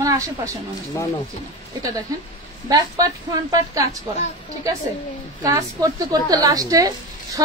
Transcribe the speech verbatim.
মানে আশেপাশে এটা দেখেন ব্যাক পার্ট ফ্রন্ট পার্ট কাজ করা, ঠিক আছে। কাজ করতে করতে লাস্টে